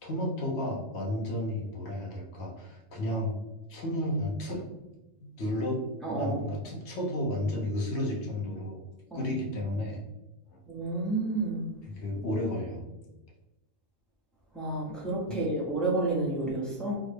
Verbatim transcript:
토마토가 완전히 뭐라 해야 될까? 그냥 손으로 그냥 툭 눌러, 어, 만, 어, 그러니까 툭 쳐도 완전히 으스러질 정도로 어. 끓이기 때문에 음. 되게 오래 걸려. 와, 그렇게 오래 걸리는 요리였어?